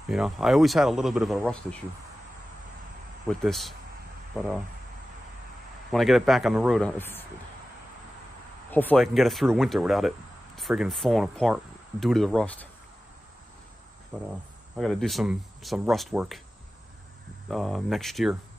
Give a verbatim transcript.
You know, I always had a little bit of a rust issue with this, but uh, when I get it back on the road, uh, if, hopefully I can get it through the winter without it friggin' falling apart due to the rust. But uh, I got to do some some rust work uh, next year.